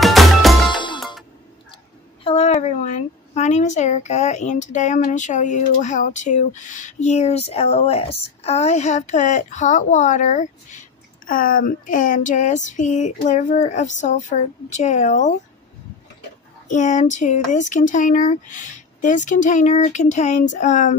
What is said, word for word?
Hello everyone, my name is Erica and today I'm going to show you how to use L O S. I have put hot water um, and J S P liver of sulfur gel into this container. This container contains um,